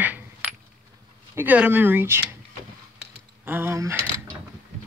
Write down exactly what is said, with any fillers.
You got them in reach. Um,